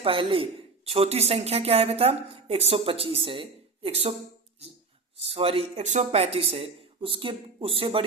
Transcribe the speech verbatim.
पहले छोटी संख्या क्या है बेटा, एक सौ पच्चीस है, एक सौ सॉरी एक सौ पैंतीस है, उसके उससे बड़ी